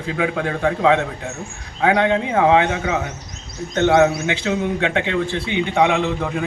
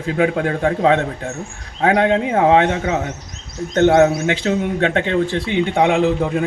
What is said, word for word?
ఫిబ్రవరి పదిహేడో తారీఖు వాయిదా పెట్టారు. అయినా కానీ ఆ వాయిదాకు నెక్స్ట్ గంటకే వచ్చేసి ఇంటి తాళాలు దౌర్జన్యం